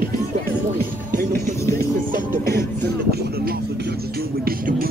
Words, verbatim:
Ain't no such thing as self-defense in the court of law, so judges do what you do.